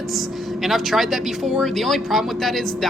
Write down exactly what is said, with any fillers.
And I've tried that before. The only problem with that is the